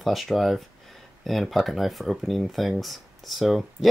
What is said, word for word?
flash drive, and a pocket knife for opening things. So yeah.